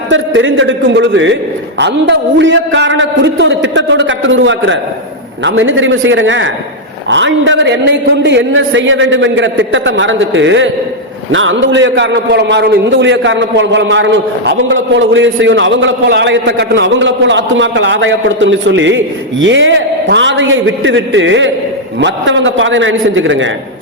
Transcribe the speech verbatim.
கர்த்தர் தெரிந்தெடுக்கும் பொழுது அந்த ஊழியக்காரனை குறித்து ஒரு திட்டத்தோடு கர்த்தர் உருவாக்குறார். நம்ம என்ன தெரியுமா செய்யறங்க, ஆண்டவர் என்னை கொண்டு என்ன செய்ய வேண்டும் என்கிற திட்டத்தை மறந்துட்டு நான் அந்த ஊழியக்காரனை போல மாறணும், இந்த ஊழியக்காரனை போல போல மாறணும், அவங்கள போல ஊழியம் செய்யணும், அவங்கள போல ஆலயத்தை கட்டணும், அவங்கள போல ஆத்துமாக்கள் ஆதாயப்படுத்தணும் சொல்லி ஏ பாதையை விட்டு விட்டு மற்றவங்க பாதையை நான் என்ன செஞ்சுக்கிறேங்க